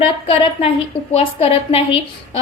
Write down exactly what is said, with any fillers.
व्रत करत नाही, उपवास करत नाही,